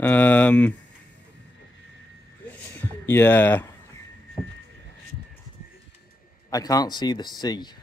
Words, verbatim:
Um, yeah. I can't see the sea